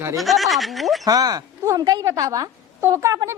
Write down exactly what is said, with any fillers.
बाबू हाँ तू हमका ही बतावा तो का अपने